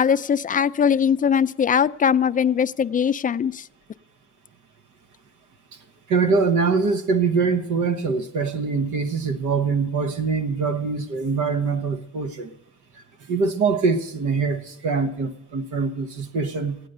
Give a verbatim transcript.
Analysis actually influence the outcome of investigations? Chemical analysis can be very influential, especially in cases involving poisoning, drug use, or environmental exposure. Even small traces in a hair strand can confirm the suspicion